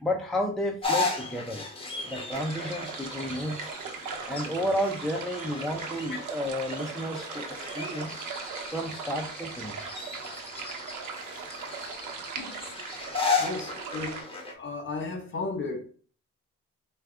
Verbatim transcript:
but how they flow together, the transitions between moods, and overall journey you want to uh, listeners to experience from start to finish. Yes, like uh, I have found it